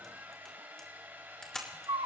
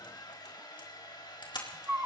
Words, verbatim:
(no speech)